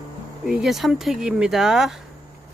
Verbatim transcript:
이게 삼택입니다.